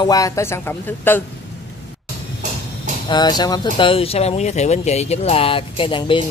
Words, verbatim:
Qua tới sản phẩm thứ tư. À, sản phẩm thứ tư Shop Em muốn giới thiệu với anh chị chính là cây đàn pin